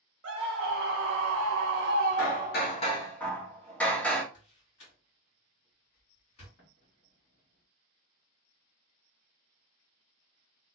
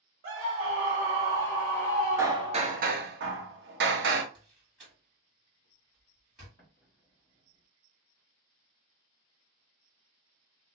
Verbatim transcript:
(no speech)